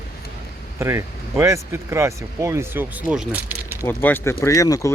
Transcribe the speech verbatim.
три. Без підкрасів, повністю обслужений. От бачите, приємно, коли